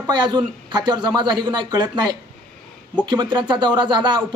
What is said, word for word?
रुपये अजून खात्यावर जमा झाली की नाही कळत नाही। मुख्यमंत्र्यांचा दौरा झाला,